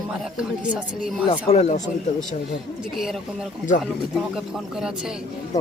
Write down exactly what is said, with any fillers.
আমার এক খাঁটি শাশুড়ি মা দিকে এরকম এরকম লোক তোমাকে ফোন করেছে।